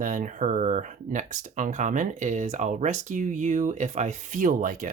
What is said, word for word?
Then her next uncommon is I'll rescue you if I feel like it.